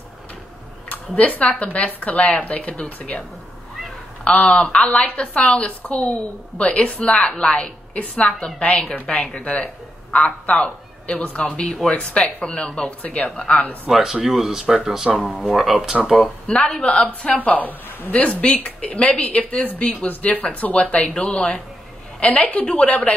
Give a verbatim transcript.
this not the best collab they could do together. Um, I like the song, it's cool, but it's not like, it's not the banger banger that I thought it was gonna be or expect from them both together, honestly. Like, so you was expecting something more up-tempo? Not even up-tempo. This beat, maybe if this beat was different to what they doing, and they could do whatever they